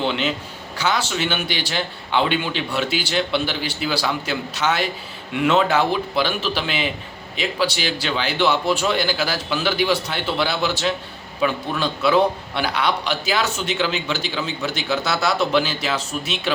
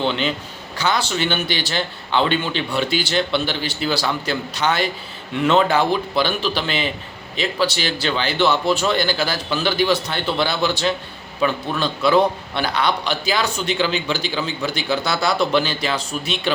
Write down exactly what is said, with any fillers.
ને ખાસ વિનંતી છે, આવડી મોટી ભરતી છે, પંદર વીસ દિવસ આમ તેમ થાય નો ડાઉટ, પરંતુ તમે એક પછી એક જે વાયદો આપો છો એને કદાચ પંદર દિવસ થાય તો બરાબર છે, પણ પૂર્ણ કરો. અને આપ અત્યાર સુધી ક્રમિક ભરતી ક્રમિક ભરતી કરતા હતા તો બને ત્યાં સુધી